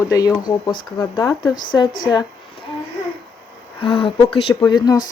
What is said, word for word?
буде його поскладати все це. Поки що по відносину